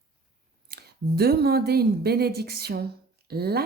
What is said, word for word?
Demander une bénédiction. Là